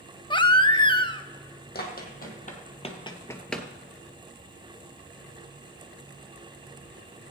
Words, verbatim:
(no speech)